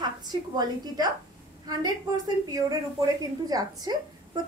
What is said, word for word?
থাকছে কোয়ালিটিটা hundred percent পিওরের উপরে কিন্তু যাচ্ছে।